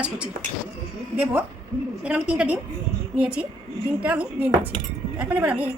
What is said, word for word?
করছি দেবো। এখানে আমি তিনটা ডিম নিয়েছি, ডিমটা আমি নিয়ে নিয়েছি। এখন এবার আমি